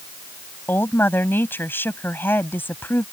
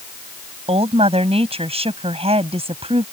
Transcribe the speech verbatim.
Old Mother Nature shook her head disapprovingly.